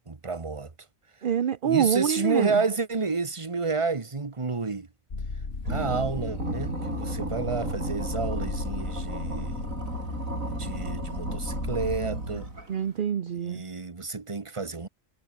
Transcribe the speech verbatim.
para moto. É, né? O Isso, esses ruim, mil né? reais, ele, esses mil reais inclui a aula, né? Que você vai lá fazer as aulazinhas de, de, de motocicleta Não entendi. e você tem que fazer um